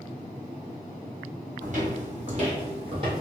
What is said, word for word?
(no speech)